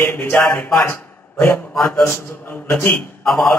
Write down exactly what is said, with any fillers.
એક બે ચાર ને પાંચ ભાઈ આમાં પાંચ દસ અંક નથી, આમાં